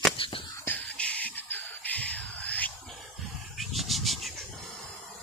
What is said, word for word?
(no speech)